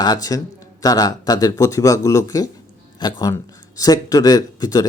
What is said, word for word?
আছেন তারা তাদের প্রতিভাগুলোকে এখন সেক্টরের ভিতরে